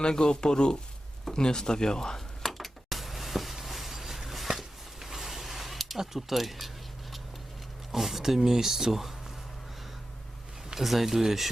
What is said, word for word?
Żadnego oporu nie stawiała. A tutaj, o, w tym miejscu znajduje się